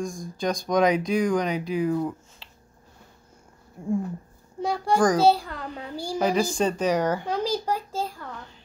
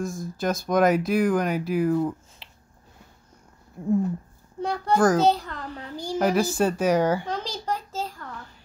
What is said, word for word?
This is just what I do when I do fruit. I just sit there.